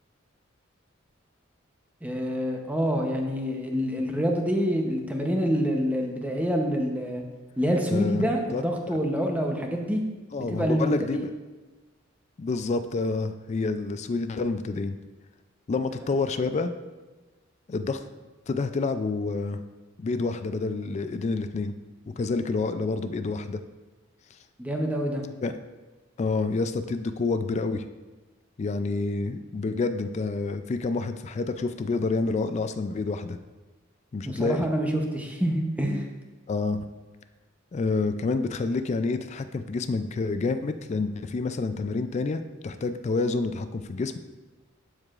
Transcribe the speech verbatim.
اه آه، يعني ال- الرياضة دي التمارين ال- ال- البدائية ال- ال- اللي هي السويدي ده، الضغط اه والعقلة والحاجات دي آه، ما بتبقى بقول لك دي ب- للمبتدئين. بالظبط، آه، هي السويدي ده المبتدئين. لما تتطور شويه بقى، الضغط ده هتلعبه آه، بايد واحده بدل الايدين الاثنين، وكذلك العقله برضه بايد واحده. جامد أوي ده. اه يا اسطى، بتدي قوه كبيره قوي. يعني بجد انت، في كام واحد في حياتك شفته بيقدر يعمل عقله اصلا بايد واحده؟ مش بصراحة أنا هتلاقي. ما شفتش. اه آه، كمان بتخليك يعني ايه تتحكم في جسمك جامد، لان في مثلا تمارين تانية بتحتاج توازن وتحكم في الجسم.